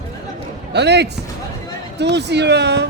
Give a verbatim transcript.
Donate! two zero!